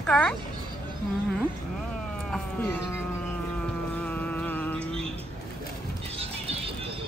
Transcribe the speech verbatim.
Car? Mm-hmm. Mm.